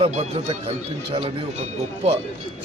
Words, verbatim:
భద్రత కల్పించాలని ఒక గొప్ప